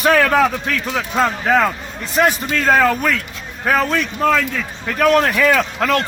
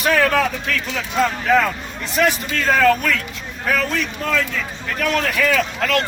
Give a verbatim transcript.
Say about the people that clamp down. It says to me they are weak. They are weak-minded. They don't want to hear an